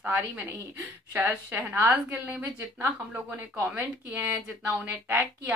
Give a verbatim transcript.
सारी में नहीं, शायद शहनाज गिल ने भी जितना हम लोगों ने कमेंट किए हैं, जितना उन्हें टैग किया